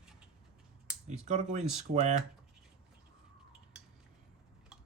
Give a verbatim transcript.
He's got to go in square.